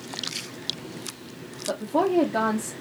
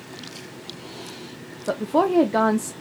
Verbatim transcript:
But before he had gone